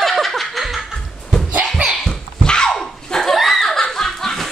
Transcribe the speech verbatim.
Hit me! Ow!